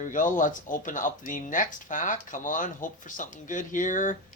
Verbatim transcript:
Here we go. Let's open up the next pack. Come on, hope for something good here.